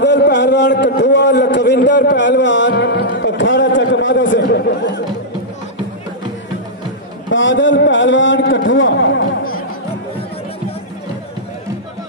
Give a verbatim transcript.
Pahalwan Kathua Lakhwinder Pahalwan Akhara Chak Madhav Singh Badal Pahalwan Kathua